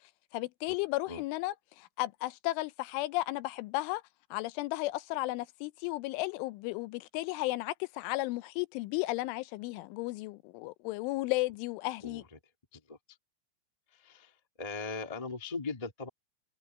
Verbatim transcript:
فبالتالي باروح إمم. إن أنا أبقى أشتغل في حاجة أنا باحبها، علشان ده هيأثّر على نفسيتي وبالقال وب وبالتالي هينعكس على المحيط البيئة اللي أنا عايشة بيها، جوزي و و وولادي وأهلي. وولادي، بالضبط. آآ أنا مبسوط جدًا طبعًا